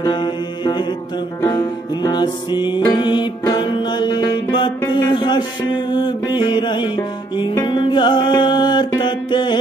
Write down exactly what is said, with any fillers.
Nasiban albat hash birai ingar tate